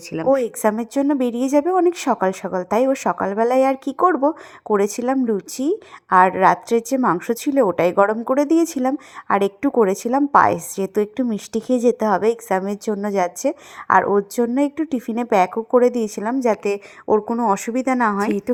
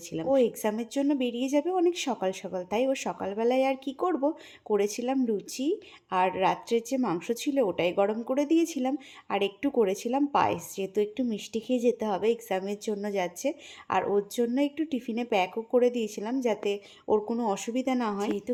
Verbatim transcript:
ছিলাম। ও এক্সামের জন্য বেরিয়ে যাবে অনেক সকাল সকাল, তাই ও সকালবেলায় আর কি করব, করেছিলাম লুচি আর রাত্রের যে মাংস ছিল ওটাই গরম করে দিয়েছিলাম, আর একটু করেছিলাম পায়েস, যেহেতু একটু মিষ্টি খেয়ে যেতে হবে, এক্সামের জন্য যাচ্ছে। আর ওর জন্য একটু টিফিনে প্যাকও করে দিয়েছিলাম যাতে ওর কোনো অসুবিধা না হয়, যেহেতু